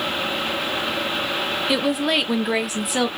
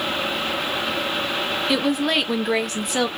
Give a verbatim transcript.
It was late when Grace and Silk